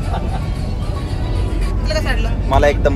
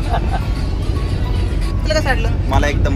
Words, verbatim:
कसं वाटलं? मला एकदम